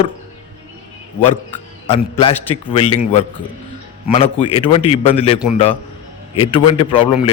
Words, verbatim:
work and plastic welding work మనకు ఎటువంటి ఇబ్బంది లేకుండా ఎటువంటి ప్రాబ్లం